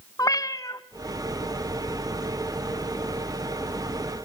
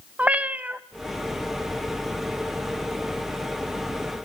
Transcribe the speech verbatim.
(no speech)